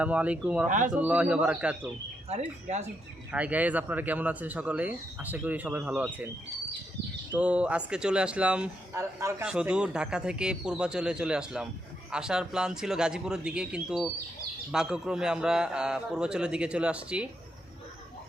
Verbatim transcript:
আসসালামু আলাইকুম ওয়া রাহমাতুল্লাহি ওয়া বারাকাতুহু। হাই গাইজ, আপনারা কেমন আছেন সকলে? আশা করি সবাই ভালো আছেন। তো আজকে চলে আসলাম শুধু ঢাকা থেকে পূর্বাচলে চলে আসলাম। আসার প্ল্যান ছিল গাজীপুরের দিকে, কিন্তু ভাগ্যক্রমে আমরা পূর্বাচলের দিকে চলে আসছি।